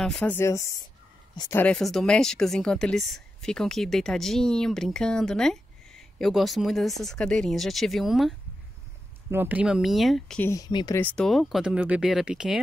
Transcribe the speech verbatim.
a fazer as, as tarefas domésticas enquanto eles ficam aqui deitadinho, brincando, né? Eu gosto muito dessas cadeirinhas. Já tive uma, uma prima minha que me emprestou quando o meu bebê era pequeno.